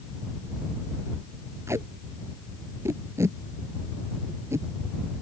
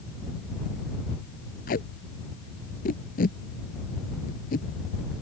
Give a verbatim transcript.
(no speech)